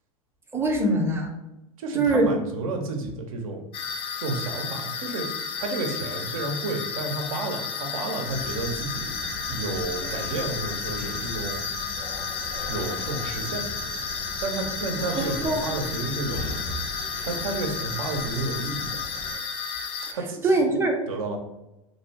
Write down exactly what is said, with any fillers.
为什么呢？就是他满足了自己的这种这种想法，就是他这个钱虽然贵，但是他花了，他花了，他觉得自己有改变，或者说有这种有这种实现，但是他那那这个钱花的其实是有，但他这个钱花的其实有意义的，他自己对，就是得到了。